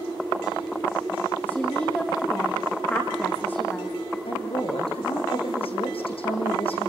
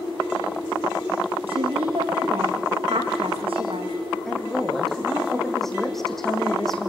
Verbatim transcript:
To leave over the bed, half dressed as he was, and roared, not over his lips to tell me it is from